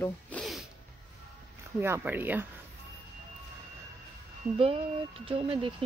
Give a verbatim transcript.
तो यहाँ पड़ी है। बट जो मैं देखने